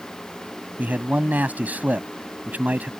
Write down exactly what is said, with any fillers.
He had one nasty slip, which might have